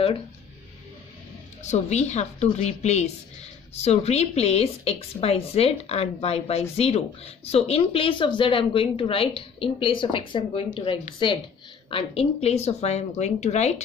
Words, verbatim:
So we have to replace. So replace x by z and y by zero. So in place of z I am going to write, in place of x I am going to write z, and in place of y I am going to write